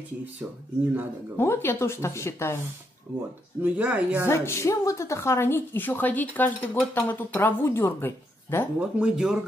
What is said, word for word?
и все, и не надо говорить. Вот я тоже так считаю. Вот. Ну, я, я... Зачем вот это хоронить, еще ходить каждый год там эту траву дергать, да? Вот мы дергаем.